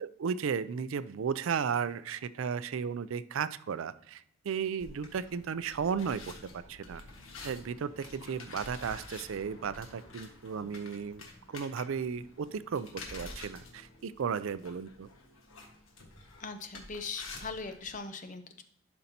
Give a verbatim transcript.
ওই যে নিজে বোঝা আর সেটা সেই অনুযায়ী কাজ করা, এই দুই টা কিন্তু আমি সমন্বয় করতে পারছি না। এর ভিতর থেকে যে বাধাটা আসতেছে, এই বাধাটা কিন্তু আমি কোনোভাবেই অতিক্রম করতে পারছি না। কি করা যায় বলুন তো? আচ্ছা, বেশ ভালোই একটা সমস্যা কিন্তু।